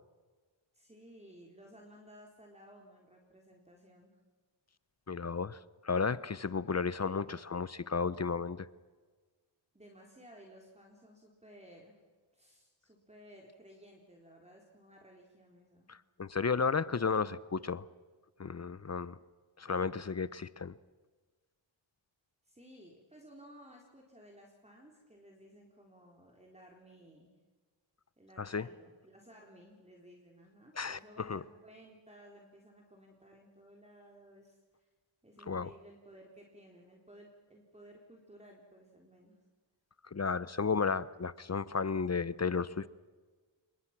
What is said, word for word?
Sí, los han mandado hasta la ONU en representación. Mira vos. La verdad es que se popularizó mucho esa música últimamente. Demasiado, y los fans son súper, súper creyentes, la verdad es como una religión eso. En serio, la verdad es que yo no los escucho. Mm, no, solamente sé que existen. Sí, pues uno escucha de las fans que les dicen como el army, el ¿Ah, army sí? algo, las army les dicen, ajá, que se vuelven cuentas, empiezan a comentar en todo lado, es, es increíble Wow. el poder que tienen, el poder, el poder cultural, pues al menos. Claro, son como la- las que son fan de Taylor Swift.